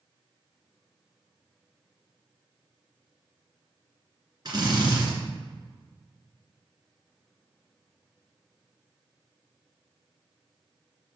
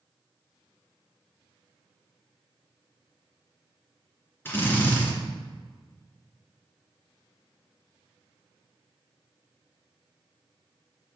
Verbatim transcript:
(no speech)